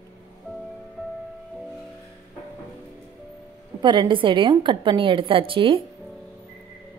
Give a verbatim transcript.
இப்போ ரெண்டு சைடையும் கட் பண்ணி எடுத்தாச்சு.